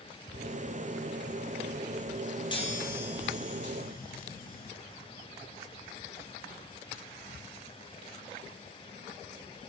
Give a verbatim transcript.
(no speech)